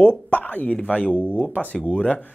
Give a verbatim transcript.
Opa! E ele vai, opa, segura.